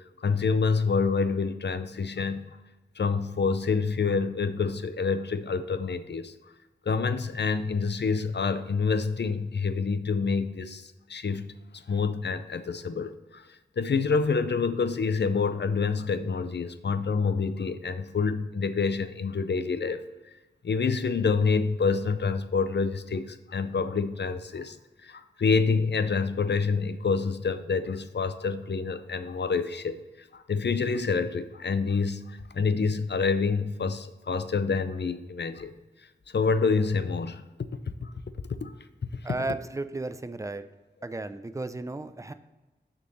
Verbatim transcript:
Consumers worldwide will transition from fossil fuel vehicles to electric alternatives. Governments and industries are investing heavily to make this shift smooth and accessible. The future of electric vehicles is about advanced technology, smarter mobility, and full integration into daily life. E Vs will dominate personal transport, logistics, and public transit, creating a transportation ecosystem that is faster, cleaner, and more efficient. The future is electric, and is and it is arriving fast, faster than we imagine. So, what do you say more? Absolutely, you are saying right again because you know